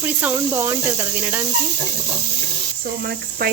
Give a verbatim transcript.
ఇప్పుడు ఈ సౌండ్ బాగుంటుంది కదా వినడానికి. సో మనకి స్పైస్